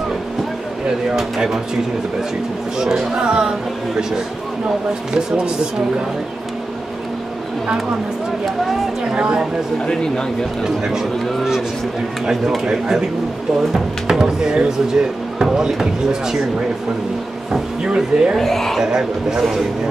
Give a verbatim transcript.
Yeah, they are. Agon's cheating is the best cheating for sure. Um, for sure. No, but is this one with this dude on it? Agon has to, yeah. Agon has a How did he not get that? I know, I, I think it was legit. He, he was cheering right in front of me. You were there? The Agon, the Agon was there.